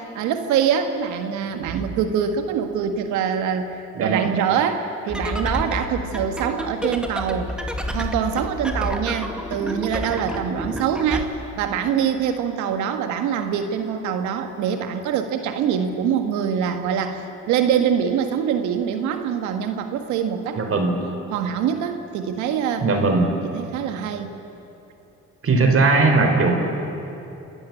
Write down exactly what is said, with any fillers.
à, Luffy á, bạn bạn mà cười cười có cái nụ cười thật là, là, là rạng rỡ thì bạn đó đã thực sự sống ở trên tàu, hoàn toàn sống ở trên tàu nha, từ như là đâu là tầm khoảng sáu tháng, và bạn đi theo con tàu đó và bạn làm việc trên con tàu đó để bạn có được cái trải nghiệm của một người là gọi là lên đên trên biển mà sống trên biển để hóa thân vào nhân vật Luffy một cách hoàn hảo nhất á, thì chị thấy chị thấy khá là hay. Thì thật ra ấy là kiểu